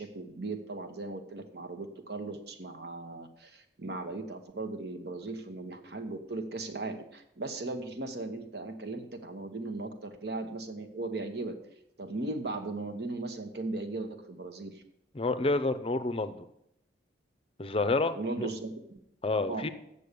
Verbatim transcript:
بشكل كبير طبعا زي ما قلت لك مع روبرتو كارلوس، مع مع بقيه افراد البرازيل في انهم يحققوا بطوله كاس العالم. بس لو جيت مثلا انت، انا كلمتك عن رونالدينو انه اكتر لاعب مثلا هو بيعجبك، طب مين بعد رونالدينو مثلا كان بيعجبك في البرازيل؟ نقدر نقول رونالدو الظاهره. رونالدو الظاهره اه في